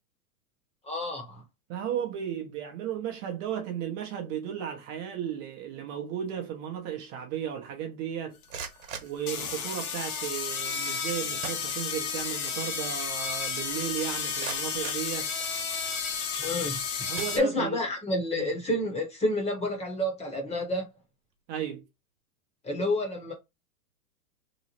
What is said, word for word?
اه. فهو بي بيعملوا المشهد دوت ان المشهد بيدل على الحياة اللي اللي موجودة في المناطق الشعبية والحاجات ديت، والخطورة بتاعت ان ازاي ان الشرطة تنزل تعمل مطاردة بالليل يعني في المناطق ديت. هو مم. دوت اسمع بقى يا الم... عم، ال- الفيلم الفيلم اللي انا بقول لك عليه اللي هو بتاع الابناء ده، ايوه. اللي هو لما